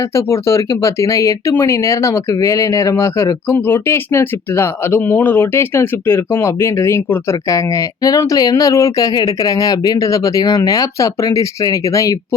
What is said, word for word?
நேரத்தை பொறுத்த வரைக்கும் பார்த்தீங்கன்னா எட்டு மணி நேரம் நமக்கு வேலை நேரமாக இருக்கும். ரொட்டேஷனல் ஷிஃப்ட் தான், அதுவும் மூணு ரொட்டேஷனல் ஷிஃப்ட் இருக்கும் அப்படின்றதையும் கொடுத்துருக்காங்க. நிறுவனத்தில் என்ன ரோலுக்காக எடுக்கிறாங்க அப்படின்றத பார்த்தீங்கன்னா நேப்ஸ் அப்ரெண்டிஸ் ட்ரெயினிக்கு தான் இப்போ